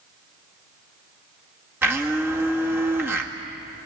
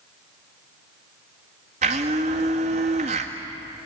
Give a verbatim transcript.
(no speech)